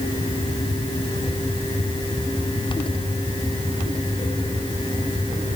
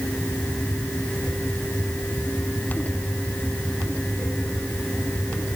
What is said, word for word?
(no speech)